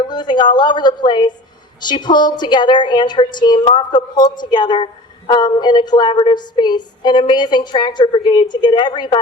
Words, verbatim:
losing all over the place, she pulled together, and her team, MOFGA pulled together um, in a collaborative space, an amazing tractor brigade to get everybody